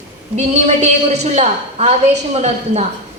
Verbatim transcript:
ബിന്നിമട്ടിയെക്കുറിച്ചുള്ള ആവേശമുണർത്തുന്ന